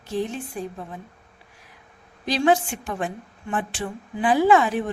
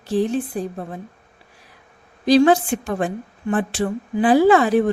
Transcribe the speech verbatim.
கேலி செய்பவன், விமர்சிப்பவன் மற்றும் நல்ல அறிவு